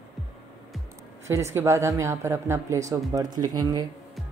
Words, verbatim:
फिर इसके बाद हम यहाँ पर अपना प्लेस ऑफ बर्थ लिखेंगे।